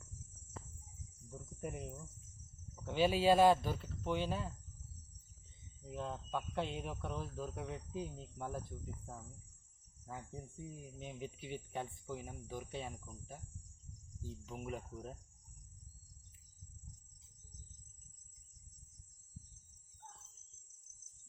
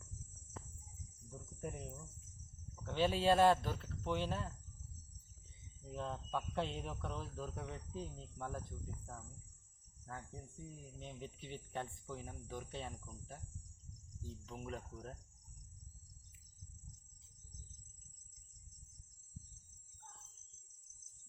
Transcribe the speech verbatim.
దొరుకుతలేవు. ఒకవేళ ఇవాళ దొరకకపోయినా ఇక పక్క ఏదో ఒక రోజు దొరకబెట్టి మీకు మళ్ళీ చూపిస్తాము. నాకు తెలిసి మేము వెతికి వెతికి కలిసిపోయినాం, దొరికాయి అనుకుంటా ఈ బొంగుల కూర.